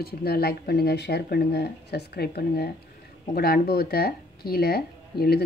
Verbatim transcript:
பிடிச்சிருந்தா லைக் பண்ணுங்கள், ஷேர் பண்ணுங்கள், சப்ஸ்கிரைப் பண்ணுங்கள். உங்களோட அனுபவத்தை கீழே எழுதுங்க.